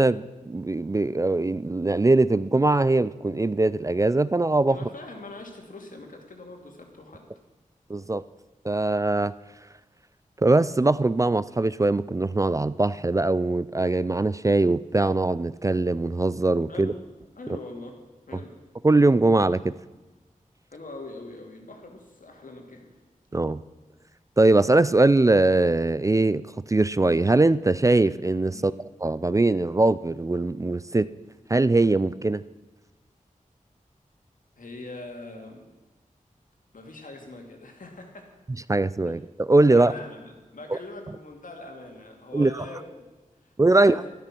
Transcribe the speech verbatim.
ليله الجمعه هي بتكون ايه بدايه الاجازه، فانا اه انا بخرج. فاهم، انا عشت في روسيا ما كانت كده برضه سبت وحد. بالظبط. ف... فبس بخرج بقى مع اصحابي شويه، ممكن نروح نقعد على البحر بقى ويبقى جاي معانا شاي وبتاع ونقعد نتكلم ونهزر وكده. حلو حلو والله، حلو. كل يوم جمعه على كده. حلو قوي قوي قوي، البحر بص احلى مكان. اه. طيب أسألك سؤال آه، ايه خطير شوية، هل انت شايف ان الصداقة ما بين الراجل وال- والست هل هي ممكنة؟ هي مفيش حاجه اسمها كده. مش حاجة اسمها كده، طب قول لي رأيك. بامانه بكلمك بمنتهى الامانه، قول هو لي رأيك. لا يم... قول لي رأيك. لا